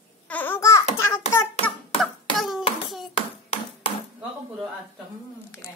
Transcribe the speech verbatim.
Enggak, cakep tok tok tok. Gua keburu adem.